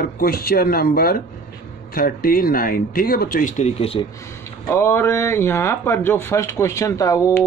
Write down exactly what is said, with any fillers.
Question number thirty nine. ठीक है बच्चों, इस तरीके से। और यहाँ पर जो फर्स्ट क्वेश्चन था वो